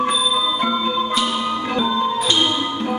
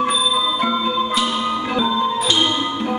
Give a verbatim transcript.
(no speech)